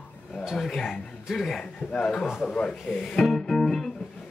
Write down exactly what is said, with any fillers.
Uh, do it again. Do it again. No, that's not the right key.